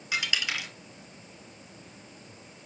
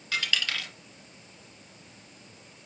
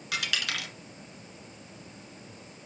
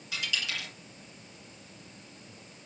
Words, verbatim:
(no speech)